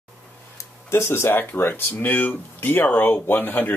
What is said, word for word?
This is Accurite's new D R O one